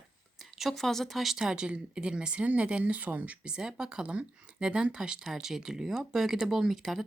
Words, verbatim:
Çok fazla taş tercih edilmesinin nedenini sormuş bize. Bakalım neden taş tercih ediliyor? Bölgede bol miktarda